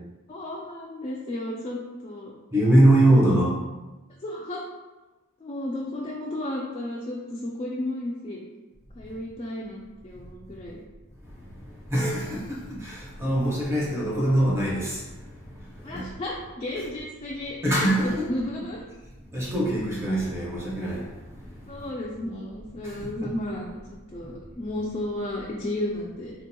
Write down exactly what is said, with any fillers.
そうなんですよ。ちょっと、夢のような。そう、そうどこでもドアあったら、ちょっとそこに毎日通いたいなって思うぐらい。あの、申し訳ないですけど、どこでもドアはないです。現実的。飛行機で行くしかないですね。申し訳ない。そうですね。そうそう、まあ、ちょっと妄想は自由なんで。